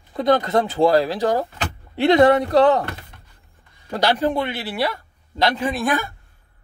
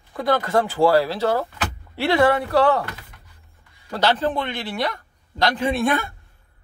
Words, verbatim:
근데 난 그 사람 좋아해. 왠지 알아? 일을 잘하니까. 뭐 남편 볼 일 있냐? 남편이냐?